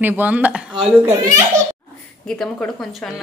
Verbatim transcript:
నీ బొంద ఆలు కర్రీ. గీతమ్మ కూడా కొంచెం అన్న